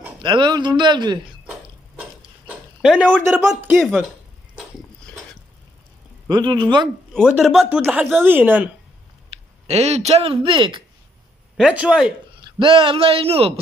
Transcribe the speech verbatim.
انا ولد البلدي. انا ولد ربط كيفك. ولد ربط؟ ولد ربط ولد الحلفاويين انا. ايه تشرف بيك. هات شوية. لا الله ينوب.